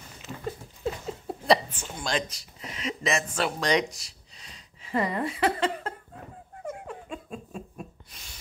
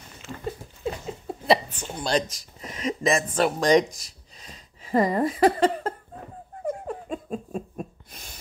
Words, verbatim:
Not so much. Not so much. Huh?